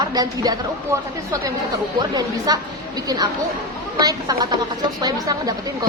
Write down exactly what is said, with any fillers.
dan tidak terukur, tapi sesuatu yang bisa terukur dan bisa bikin aku naik ke tangga-tangga kecil supaya bisa ngedapetin goal